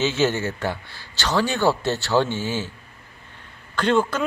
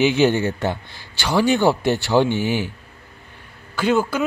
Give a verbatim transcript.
얘기해야 되겠다. 전이가 없대, 전이. 그리고 끝